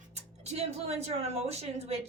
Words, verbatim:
to influence your own emotions, which